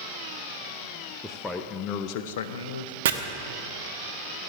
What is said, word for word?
The fight and nervous excitement.